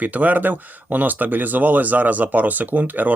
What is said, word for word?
підтвердив, воно стабілізувалось зараз за пару секунд.